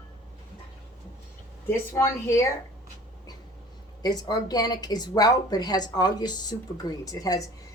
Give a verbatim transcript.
This one here is organic as well, but has all your super greens. It has